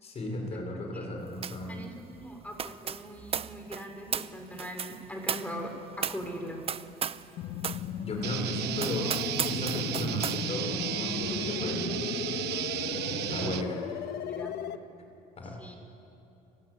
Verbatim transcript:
Sì, è te lo represento. Hay un apuesto muy, muy grande que tanto no han alcanzado a cubrirlo. Yo creo que sí, pero quizás el que más que todo no se puede. Ah, bueno.